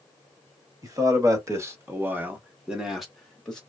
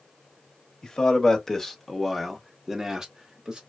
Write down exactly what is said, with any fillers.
He thought about this a while, then asked, but